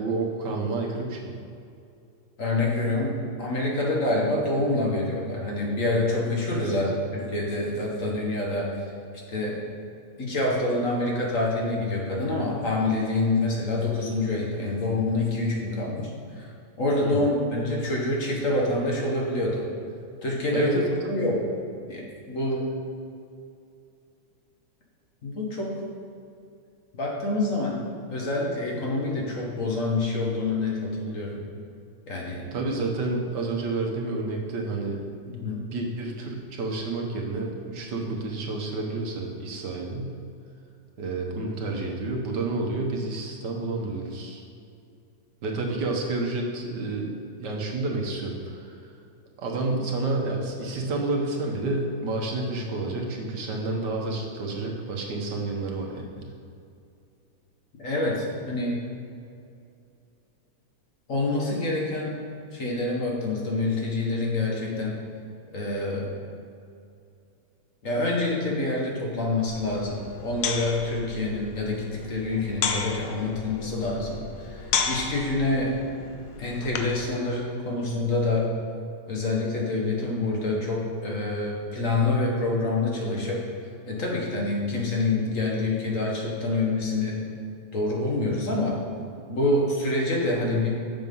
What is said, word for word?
Bu kanuna aykırı bir şey. Örnek veriyorum, Amerika'da galiba doğumla veriyorlar. Hani bir ara çok meşhurdu zaten Türkiye'de, hatta dünyada işte iki haftalığına Amerika tatiline gidiyor kadın ama hamileliğin mesela dokuzuncu ayında, yani doğumuna iki üç gün kalmış. Orada doğum önce çocuğu çifte vatandaş olabiliyordu. Türkiye'de Evet, öyle bir evet. durum yok. E, Bu bu çok baktığımız zaman özellikle ekonomiyi de çok bozan bir şey olduğunu net hatırlıyorum. Yani Tabii zaten az önce verdiğim örnekte hani bir, bir Türk çalıştırmak yerine üç dört mülteci çalıştırabiliyorsa iş sahibi e, bunu tercih ediyor. Bu da ne oluyor? Biz istihdam bulamıyoruz. Ve tabii ki asgari ücret e, yani şunu demek istiyorum. Adam sana ya, istihdam bulabilsen bile maaşın en düşük olacak. Çünkü senden daha fazla çalışacak başka insan yanları var yani. evet, hani olması gereken şeylere baktığımızda mültecilerin gerçekten eee, ya öncelikle bir yerde toplanması lazım. Onlara Türkiye'nin ya da gittikleri ülkenin kabaca anlatılması lazım. İş gücüne entegrasyonları konusunda da özellikle devletin burada çok eee, planlı ve programlı çalışıp e, tabii ki de hani kimsenin geldiği ülkede açlıktan ölmesini doğru bulmuyoruz ama bu sürece de hani bir